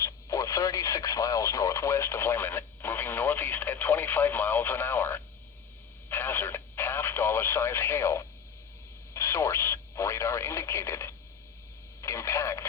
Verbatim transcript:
or thirty-six miles northwest of Lehman, moving northeast at twenty-five miles an hour. Hazard, half-dollar size hail. Source, radar indicated. Impact,